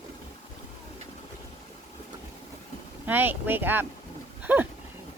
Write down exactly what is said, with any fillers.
Hey, wake up.